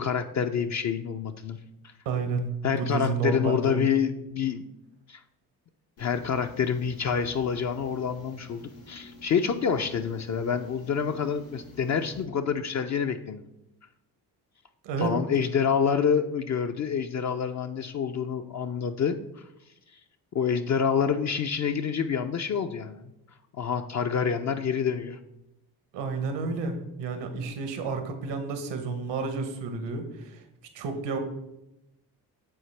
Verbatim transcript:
karakter diye bir şeyin olmadığını. Aynen. Her Bu karakterin orada bir bir her karakterin bir hikayesi olacağını orada anlamış olduk. Şey çok yavaş işledi mesela. Ben o döneme kadar Daenerys'in bu kadar yükseleceğini beklemedim. Evet. Tamam, ejderhaları gördü. Ejderhaların annesi olduğunu anladı. O ejderhaların işi içine girince bir anda şey oldu yani. Aha, Targaryenler geri dönüyor. Aynen öyle. Yani işleyişi arka planda sezonlarca sürdü. Çok ya